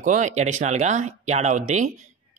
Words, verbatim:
అడిషనల్గా యాడ్ అవుద్ది.